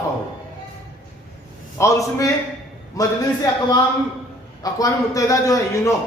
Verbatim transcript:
और उसमें मजलिस अक़वाम अक़वाम मुत्तहिदा जो है यूनो